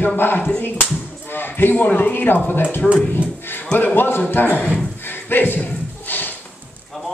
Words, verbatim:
Come by to eat. He wanted to eat off of that tree, but it wasn't there. Listen.